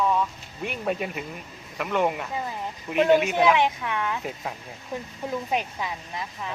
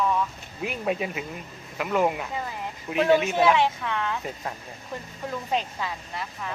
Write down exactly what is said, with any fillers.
วิ่งไปจนถึงสำโรงอ่ะคุณดีจะรีบไปรับเสกสรรคุณคุณลุงเสกสรรนะคะ